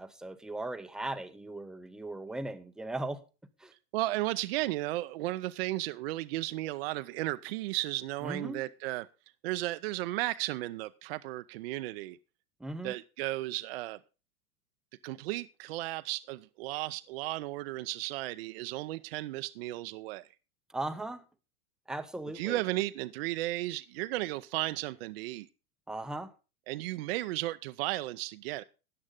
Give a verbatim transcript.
So if you already had it, you were you were winning, you know? Well, and once again, you know, one of the things that really gives me a lot of inner peace is knowing mm-hmm. that uh, there's a there's a maxim in the prepper community mm-hmm. that goes, uh, the complete collapse of loss, law and order in society is only ten missed meals away. Uh-huh. Absolutely. If you haven't eaten in three days, you're going to go find something to eat. Uh-huh. And you may resort to violence to get it.